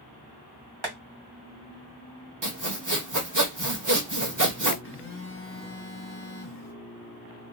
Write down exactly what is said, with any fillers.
(no speech)